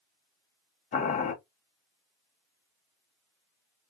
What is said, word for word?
(no speech)